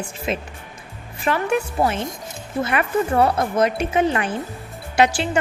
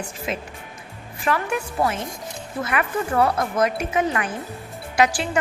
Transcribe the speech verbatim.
fit. From this point, you have to draw a vertical line touching the